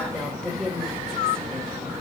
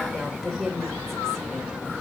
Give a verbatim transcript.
Now, the hymn